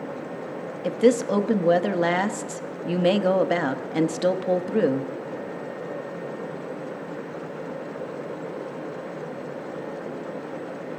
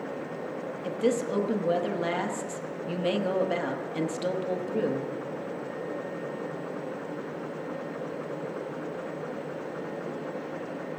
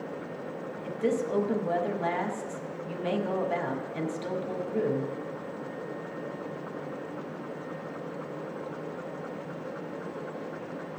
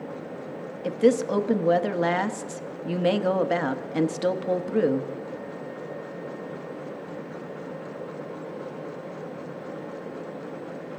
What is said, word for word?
If this open weather lasts, you may go about and still pull through.